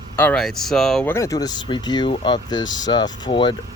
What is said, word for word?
All right, so we're going to do this review of this uh, Ford